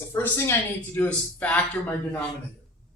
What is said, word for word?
The first thing I need to do is factor my denominator.